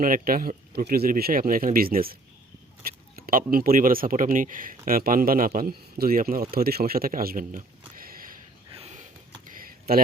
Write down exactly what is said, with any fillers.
আপনার একটা প্রকৃতির বিষয়, আপনার এখানে বিজনেস, পরিবারের সাপোর্ট আপনি পান বা না পান, যদি আপনার অর্থনৈতিক সমস্যা থাকে আসবেন না।